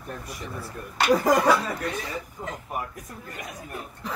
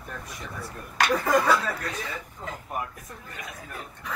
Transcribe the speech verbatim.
Jack, what's your good? Isn't that good shit? Oh fuck. It's some good ass milk.